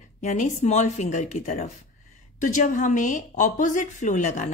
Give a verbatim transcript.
यानी small finger की तरफ। तो जब हमें ऑपोजिट फ्लो लगाना